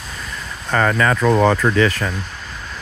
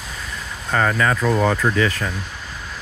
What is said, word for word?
uh, natural law tradition.